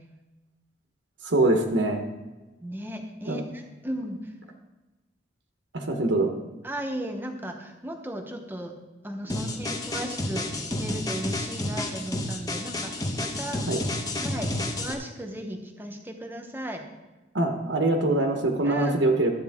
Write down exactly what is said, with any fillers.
そうですね。ね、え、あ、なうん。あすいません、どうぞ。あ、いえ、なんか、もっとちょっと、あの、その辺詳しく聞けると嬉しいなって思ったんで、なんか、また、はい。はい、詳しくぜひ聞かせてください。あ、ありがとうございます。こんな話あ、でよければ。